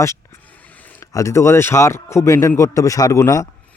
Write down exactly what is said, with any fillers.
First. আর দ্বিতীয় কথা সার খুব মেনটেন করতে হবে সারগুনা।